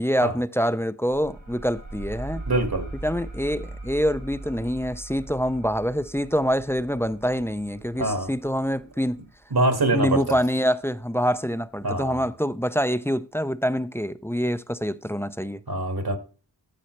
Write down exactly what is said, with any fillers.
ये आपने चार मेरे को विकल्प दिए हैं। बिल्कुल। विटामिन ए ए और बी तो नहीं है। सी तो हम बाहर, वैसे सी तो हमारे शरीर में बनता ही नहीं है, क्योंकि हाँ सी तो हमें पीन बाहर से लेना नींबू पड़ता है। पानी या फिर बाहर से लेना पड़ता है। तो हाँ हम तो बचा एक ही उत्तर, विटामिन के, ये उसका सही उत्तर होना चाहिए। हाँ बेटा।